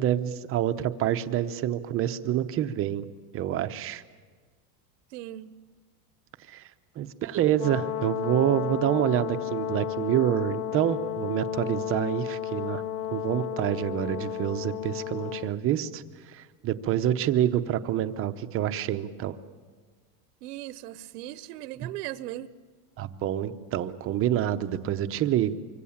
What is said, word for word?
Deve, a outra parte deve ser no começo do ano que vem, eu acho. Sim. Mas beleza, eu vou, vou dar uma olhada aqui em Black Mirror, então, vou me atualizar aí, fiquei na, com vontade agora de ver os E Pês que eu não tinha visto. Depois eu te ligo para comentar o que que eu achei, então. Isso, assiste e me liga mesmo, hein? Tá bom, então, combinado, depois eu te ligo.